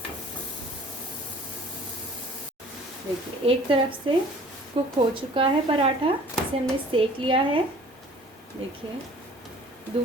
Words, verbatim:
देखिए एक तरफ से कुक हो चुका है पराठा, इसे हमने सेक लिया है। देखिए